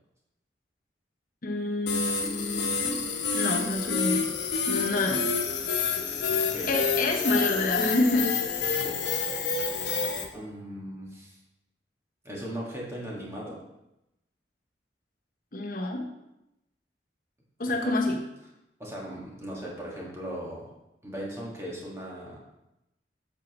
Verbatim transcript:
Mhmm, no, non so niente. Non E es mayor de edad. Mm, ¿es un objeto inanimado? No. O sea, ¿cómo así? O sea, mm, no sé, por ejemplo, Benson, que es una...